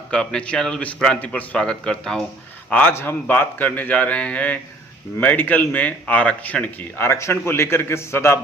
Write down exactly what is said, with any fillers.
आपका अपने चैनल विश्वक्रांति पर स्वागत करता हूं। आज हम बात करने जा रहे हैं मेडिकल में आरक्षण की। आरक्षण को लेकर के सदा